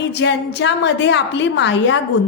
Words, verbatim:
ज्यांच्यामध्ये आपली माया गुंत